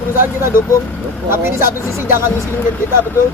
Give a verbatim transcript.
terus aja kita dukung. dukung. Tapi di satu sisi jangan miskinkan kita, betul?